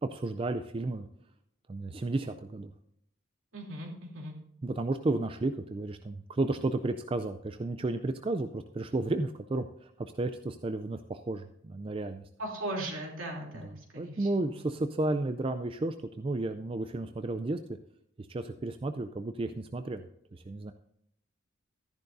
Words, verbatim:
обсуждали фильмы там, семидесятых годов. Угу, угу. Потому что вы нашли, как ты говоришь, там кто-то что-то предсказал. Конечно, он ничего не предсказывал, просто пришло время, в котором обстоятельства стали вновь похожи на, на реальность. Похоже, да, да, Да. скорее Поэтому всего. со социальной драмой еще что-то. Ну, я много фильмов смотрел в детстве, и сейчас их пересматриваю, как будто я их не смотрел. То есть я не знаю.